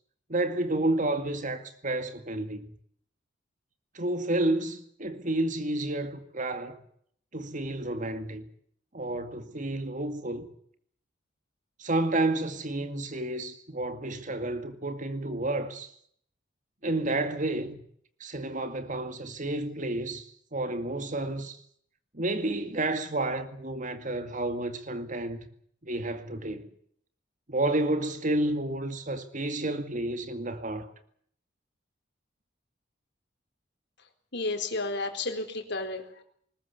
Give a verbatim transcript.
that we don't always express openly. Through films, it feels easier to cry, to feel romantic, or to feel hopeful. Sometimes a scene says what we struggle to put into words. In that way, cinema becomes a safe place for emotions. Maybe that's why, no matter how much content we have today, Bollywood still holds a special place in the heart. Yes, you are absolutely correct.